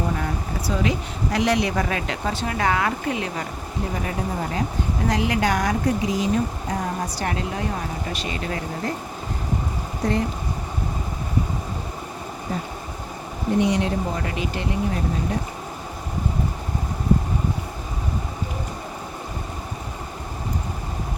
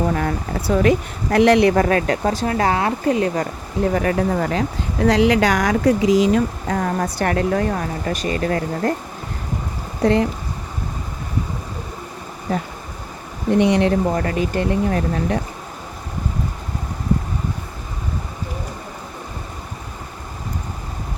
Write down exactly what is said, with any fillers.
ാണ് സോറി നല്ല liver red, കുറച്ചും കൂടി ഡാർക്ക് ലിവർ ലിവർ റെഡ് എന്ന് പറയാം. നല്ല ഡാർക്ക് ഗ്രീനും മസ്റ്റാർഡ് യെല്ലോയും ആണ് കേട്ടോ ഷെയ്ഡ് വരുന്നത്. ഇത്രയും ഇതിനിങ്ങനെ ഒരു ബോർഡർ ഡീറ്റെയിലിങ് വരുന്നുണ്ട്.